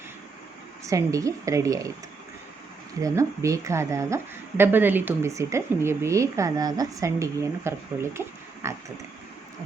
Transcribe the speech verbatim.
ಸಂಡಿಗೆ ರೆಡಿ ಆಯಿತು. ಇದನ್ನು ಬೇಕಾದಾಗ ಡಬ್ಬದಲ್ಲಿ ತುಂಬಿಸಿಟ್ಟರೆ ನಿಮಗೆ ಬೇಕಾದಾಗ ಸಂಡಿಗೆಯನ್ನು ಕರ್ಕೊಳ್ಳಿಕ್ಕೆ ಆಗ್ತದೆ.